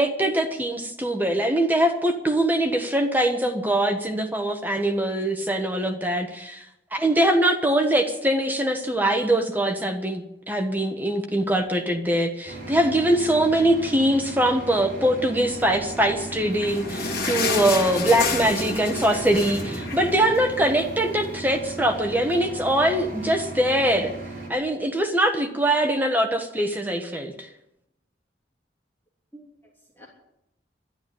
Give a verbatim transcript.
connected the themes too well. I mean, they have put too many different kinds of gods in the form of animals and all of that, and they have not told the explanation as to why those gods have been have been in, incorporated there. They have given so many themes from uh, Portuguese spice, spice trading to uh, black magic and sorcery, but they have not connected the threads properly. I mean, it's all just there. I mean, it was not required in a lot of places, I felt.